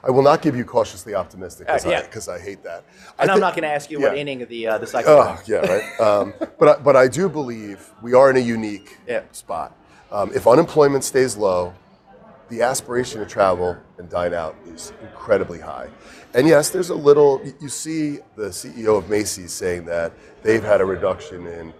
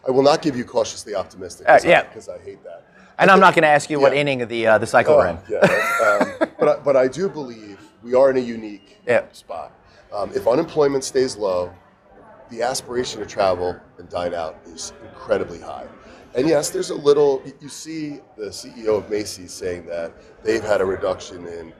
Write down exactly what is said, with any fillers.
I will not give you cautiously optimistic because uh, yeah. I, I hate that. And I I'm think, not going to ask you yeah. what inning of the uh, the cycle we're in. Oh, yeah, right. um, but, I, but I do believe we are in a unique yeah. spot. Um, if unemployment stays low, the aspiration to travel and dine out is incredibly high. And yes, there's a little, you see the C E O of Macy's saying that they've had a reduction in